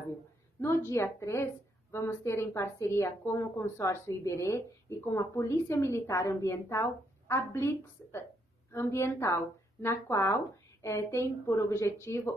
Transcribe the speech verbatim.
No dia três, vamos ter em parceria com o consórcio Iberê e com a Polícia Militar Ambiental a Blitz Ambiental, na qual eh, tem por objetivo